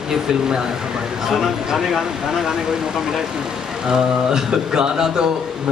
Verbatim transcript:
ये फिल्म में आया हमारे। गाना गाने गाना गाना गाने का मौका मिला इसमें? गाना तो